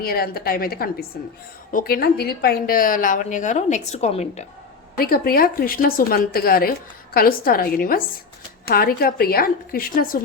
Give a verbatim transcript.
Year అంత time అయితే కనిపిస్తుంది. ఓకేనా దిలీప్ అండ్ లావణ్య గారు. నెక్స్ట్ కామెంట్ హారిక ప్రియ కృష్ణ సుమంత్ గారు కలుస్తారా యూనివర్స్? హారిక ప్రియ కృష్ణ సుమంత్